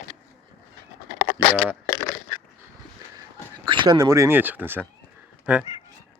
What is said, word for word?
Ya. Küçük annem oraya niye çıktın sen? He?